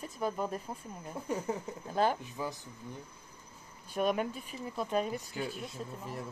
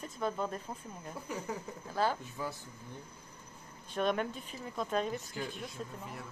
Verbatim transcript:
Tu sais, tu vas devoir défoncer, mon gars. Là, je veux un souvenir. J'aurais même dû filmer quand t'es arrivé parce, parce que, que je te jure, c'était marrant.